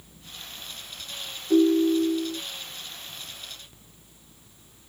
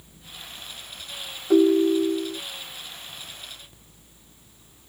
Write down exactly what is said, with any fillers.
(no speech)